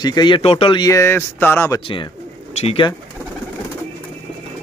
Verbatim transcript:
ठीक है। ये टोटल ये सतारह बच्चे हैं, ठीक है।